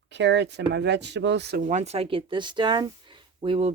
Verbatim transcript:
carrots and my vegetables. So once I get this done, we will